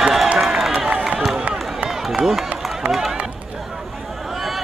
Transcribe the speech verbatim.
그리고